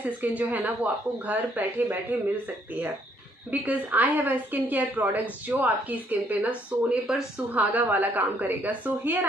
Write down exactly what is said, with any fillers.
Skin जो है ना वो आपको घर बैठे बैठे मिल सकती है, because I have a skin care products जो आपकी स्किन पे ना सोने पर सुहागा वाला काम करेगा। So here